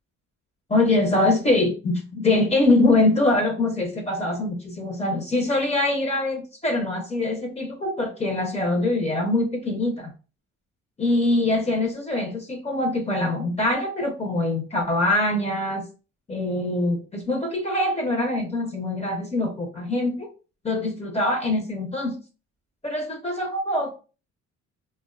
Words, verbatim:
Oye, sabes que de- en mi juventud hablo como si este pasado hace muchísimos años. Sí solía ir a eventos, pero no así de ese tipo, pues, porque en la ciudad donde vivía era muy pequeñita. Y hacían esos eventos sí como tipo en la montaña, pero como en cabañas, eh, pues muy poquita gente, no eran eventos así muy grandes, sino poca gente. Los disfrutaba en ese entonces. Pero después pasó como